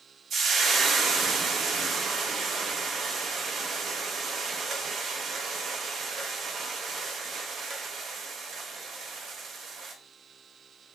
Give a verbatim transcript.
(no speech)